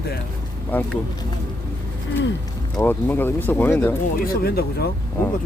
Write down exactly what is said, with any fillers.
네. 많고. 어, 뭔가 있어 보이는데요? 어, 있어 보인다, 그죠? 뭔가 좀